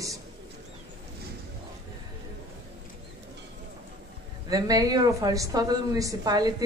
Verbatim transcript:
The mayor of Aristotle Municipality